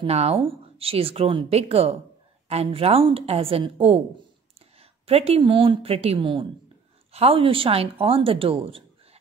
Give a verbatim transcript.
Now she's grown bigger and round as an O. Pretty moon, pretty moon, how you shine on the door